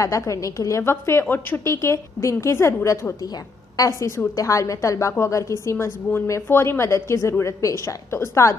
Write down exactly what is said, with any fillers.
अदा करने के लिए वक्फे और छुट्टी के दिन की जरूरत होती है। ऐसी सूरत हाल में तलबा को अगर किसी मजमून में फौरी मदद की जरूरत पेश आए तो उस्ताद